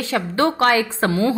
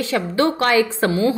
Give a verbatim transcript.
शब्दों का एक समूह